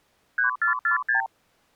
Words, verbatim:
(no speech)